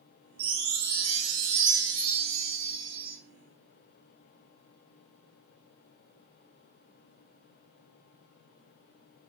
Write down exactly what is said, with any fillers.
(no speech)